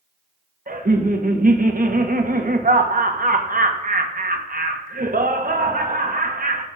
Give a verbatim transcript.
(no speech)